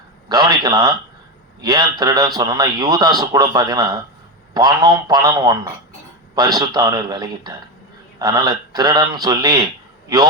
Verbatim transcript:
கவனிக்கலாம். ஏன் திருடன்னு சொன்னா, யூதாசு கூட பார்த்தீங்கன்னா பணம் பணம்னு ஒன்று பரிசுத்த ஆவியானவர் விலகிட்டார். அதனால திருடன் சொல்லி யோ